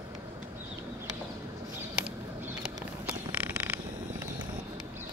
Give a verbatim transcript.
(no speech)